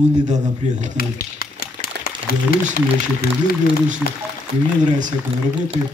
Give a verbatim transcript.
Недавно приехал к нам в Белоруссию, я еще приезжал в Белоруссию, и мне нравится, как он работает.